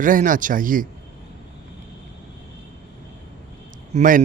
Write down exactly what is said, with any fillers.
रहना चाहिए। मैं